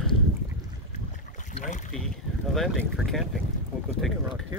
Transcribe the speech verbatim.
Might be a landing for camping. We'll go take a look.